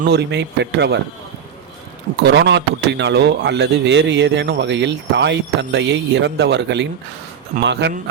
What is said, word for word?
முன்னுரிமை பெற்றவர். கொரோனா தொற்றினாலோ அல்லது வேறு ஏதேனும் வகையில் தாய் தந்தையை இறந்தவர்களின் மகன்